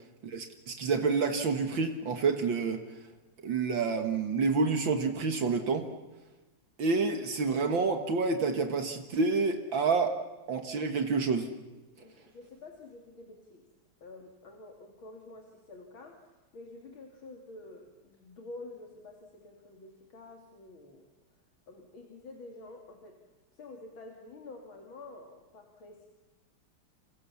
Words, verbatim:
ce qu'ils appellent l'action du prix, en fait, le, la- l'évolution du prix sur le temps. Et c'est vraiment toi et ta capacité à en tirer quelque chose. Je ne sais pas si je dis des bêtises. Euh, alors, corrige-moi si c'est le cas, mais j'ai vu quelque chose de drôle, je ne sais pas si c'est quelque chose d'efficace ou. euh, il disait des gens, en fait, tu sais, aux États-Unis, normalement, par principe,